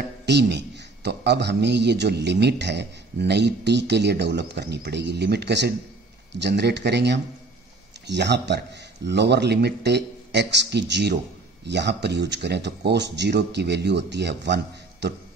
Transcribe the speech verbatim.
T में, तो अब हमें ये जो लिमिट है नई टी के लिए डेवलप करनी पड़ेगी। लिमिट कैसे जनरेट करेंगे हम? यहां पर लोअर लिमिट एक्स की जीरो यहां पर यूज करें तो कोस जीरो की वैल्यू होती है वन, तो